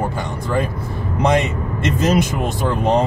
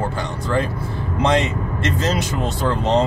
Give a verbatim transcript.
more pounds, right? My eventual sort of long